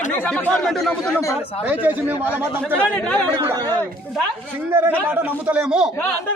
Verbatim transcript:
Department నమ్ముతున్నాం sir. దయచేసి మేము వాళ్ళ మాట నమ్ముతలేము, సింగరేణి మాట నమ్ముతలేము.